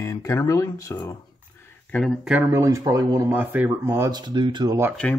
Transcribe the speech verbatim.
and counter milling. So counter, counter milling is probably one of my favorite mods to do to a lock chamber.